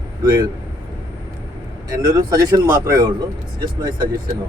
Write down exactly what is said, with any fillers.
Do. എൻ്റെ ഒരു suggestion മാത്രമേ ഉള്ളൂ. It's just my suggestion.